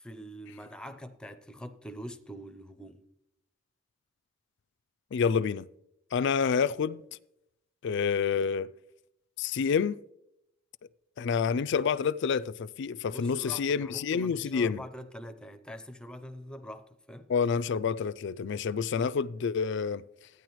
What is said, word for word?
في المدعكة بتاعت الخط الوسط والهجوم. يلا بينا. انا هاخد آه سي ام. احنا هنمشي اربعة ثلاثة ثلاثة، ففي ففي بص النص سي براحتك، احنا ام سي ممكن ام وسي نمشيها دي ام. أربعة تلاتة تلاتة، يعني أنت عايز تمشي أربعة تلاتة تلاتة براحتك، فاهم؟ اه انا همشي اربعة ثلاثة ثلاثة. ماشي، بص انا هاخد آه